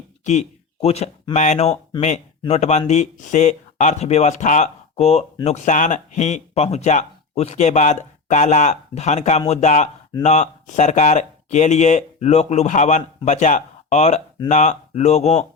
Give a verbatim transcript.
कि कुछ मायनों में नोटबंदी से अर्थव्यवस्था को नुकसान ही पहुंचा। उसके बाद काला धन का मुद्दा न सरकार के लिए लोक लुभावन बचा और न लोगों